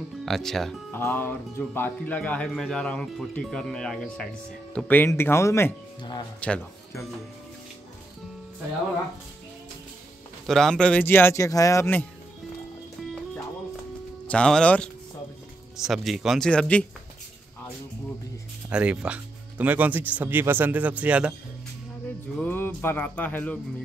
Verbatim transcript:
अच्छा। और जो बाकी लगा है मैं जा रहा हूँ पुट्टी करने आगे साइड से। तो पेंट दिखाऊं तुम्हें? हाँ चलो चलिए। तो राम प्रवेश जी आज क्या खाया आपने? चावल चावल और सब्जी। सब्जी कौन सी सब्जी? आलू गोभी। अरे वाह, तुम्हें कौन सी सब्जी पसंद है सबसे ज्यादा? अरे जो बनाता है लोग